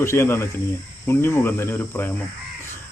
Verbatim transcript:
വിഷയം എന്താണെന്ന് വെച്ചിട്ടുണ്ടെങ്കിൽ ഉണ്ണിമുഖന്തന് ഒരു പ്രേമം